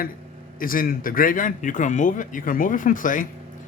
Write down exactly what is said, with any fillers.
is in the graveyard. You can remove it. You can remove it from play.